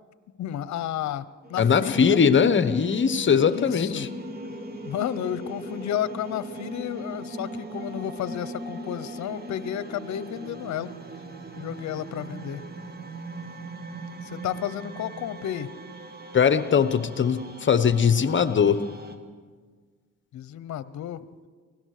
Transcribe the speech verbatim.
Uma- A A Naafiri, né? Naafiri, né? Isso, Isso. exatamente. Mano, eu confundi ela com a Naafiri, eh, só que como eu não vou fazer essa composição, eu peguei e acabei vendendo ela. Joguei ela pra vender. Você tá fazendo qual comp aí? Cara, então, tô tentando fazer dizimador. Dizimador.